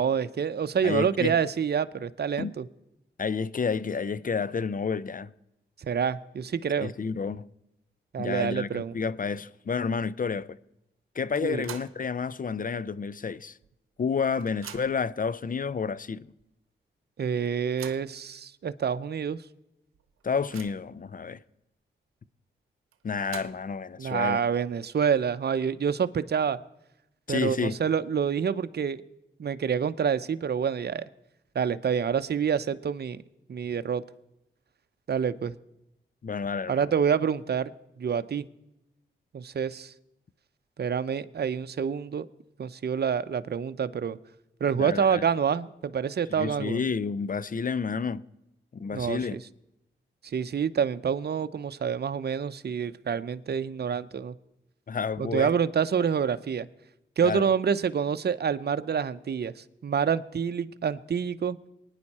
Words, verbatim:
No, es que, o sea, yo no Ahí lo es quería que, decir ya, pero está lento. ahí es que, hay que, ahí es que date el Nobel ya. ¿Será? Yo sí Sí, creo. sí, bro. Dale, Ya, dale, ya pregunta. califica para eso. Bueno, hermano, historia, pues. ¿Qué país agregó una estrella más a su bandera en el dos mil seis? ¿Cuba, Venezuela, Estados Unidos o Brasil? Es Estados Unidos. Estados Unidos, vamos a ver. Nada, hermano, Venezuela. Nah, Venezuela. Ah, yo, yo sospechaba, Sí, pero no sé, sí. lo, lo dije porque me quería contradecir, pero bueno, ya, ya. Dale, está bien. Ahora sí vi, acepto mi, mi derrota. Dale, pues. Bueno, dale, Ahora te hermano. voy a preguntar yo a ti. Entonces, espérame ahí un segundo, consigo la, la pregunta, pero, pero el juego está Dale, dale. bacano, ¿ah? ¿Te parece que está Sí, bacano el juego? sí, un vacile, hermano. Un No, sí, vacile. sí. Sí, sí, también para uno como saber más o menos si realmente es ignorante o no. Ah, Pues te voy a pues. preguntar sobre geografía. ¿Qué otro Dale, pues. nombre se conoce al mar de las Antillas? ¿Mar Antíli- Antílico?